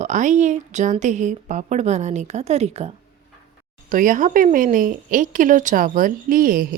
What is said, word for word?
तो आइए जानते हैं पापड़ बनाने का तरीका। तो यहाँ पे मैंने एक किलो चावल लिए हैं।